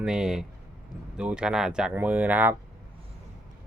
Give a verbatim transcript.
นี่ดูขนาดจากมือนะครับ